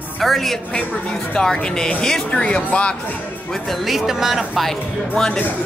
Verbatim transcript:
Earliest pay-per-view star in the history of boxing with the least amount of fights won the